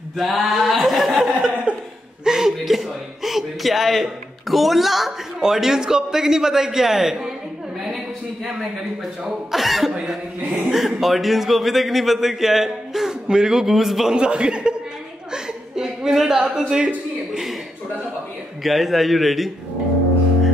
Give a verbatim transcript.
क्या है खोलना? ऑडियंस को अब तक नहीं पता है क्या है। मैंने कुछ नहीं किया, मैं गरीब बच्चा हूँ। ऑडियंस को अभी तक नहीं पता क्या है। मेरे को गूज़बम्स आ गए। एक मिनट आ तो सही। Guys are you ready?